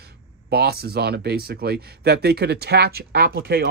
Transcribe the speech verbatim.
bosses on it, basically, that they could attach applique